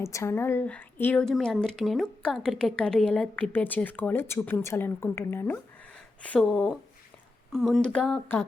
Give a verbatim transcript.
My channel ఈరోజు మీ అందరికీ నేను కాకరకాయ కర్రీ ఎలా ప్రిపేర్ చేసుకోవాలో చూపించాలనుకుంటున్నాను. సో ముందుగా కా